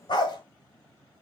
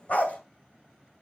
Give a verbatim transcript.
(no speech)